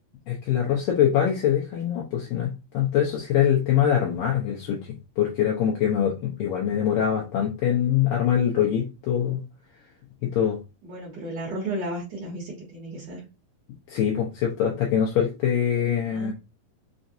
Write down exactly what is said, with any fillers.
Es que el arroz se prepara y se deja y no, pues si no es tanto eso, si era el tema de armar el sushi, porque era como que me- igual me demoraba bastante en armar el rollito y todo. Bueno, pero el arroz lo lavaste las veces que tiene que ser. Sí, pues, cierto, hasta que no suelte Ah,